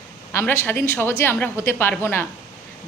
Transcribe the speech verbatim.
আমরা স্বাধীন সহজে আমরা হতে পারবো না।